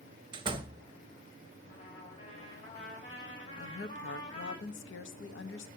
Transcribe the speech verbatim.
Her part, Robin scarcely understood.